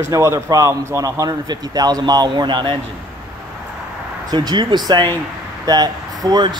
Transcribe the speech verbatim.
There's no other problems on a one hundred fifty thousand mile worn out engine. So Jude was saying that Ford's